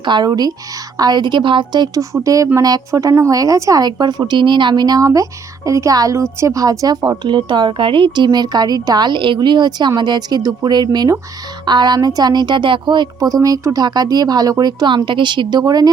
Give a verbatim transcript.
কারোরই। আর এদিকে ভাতটা একটু ফুটে মানে এক ফোটানো হয়ে গেছে, আরেকবার ফুটিয়ে নিয়ে নামিয়ে নেওয়া হবে। এদিকে আলু উচ্ছে ভাজা, পটলের তরকারি, ডিমের কারি, ডাল, এগুলি হচ্ছে আমাদের আজকে দুপুরের মেনু। আর আমের চাটনিটা দেখো প্রথমে একটু ঢাকা দিয়ে ভালো করে একটু আমটাকে সিদ্ধ করে